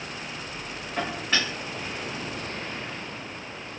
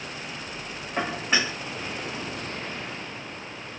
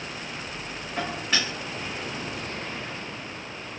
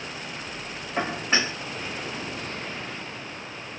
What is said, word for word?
(no speech)